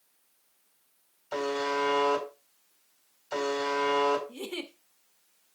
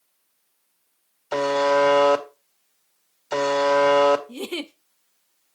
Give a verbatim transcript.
(no speech)